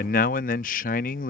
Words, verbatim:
and now and then shining